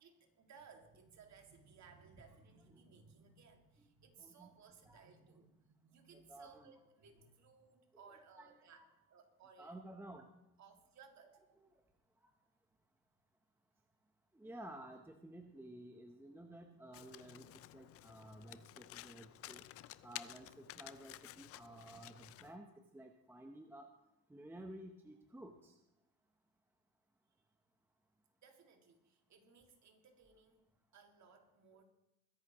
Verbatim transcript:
It does. It's a recipe I will definitely be making again. It's so versatile too. You can serve it with fruit or a da- uh, or a काम कर रहा हूँ. of yogurt. Yeah, definitely. Is you know that uh, well, it's like uh, vegetable, vegetable, uh, versatile recipe. Uh, the best. It's like finding a culinary cheat codes. Definitely, it makes entertaining a lot more